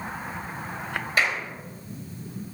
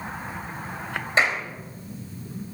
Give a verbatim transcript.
(no speech)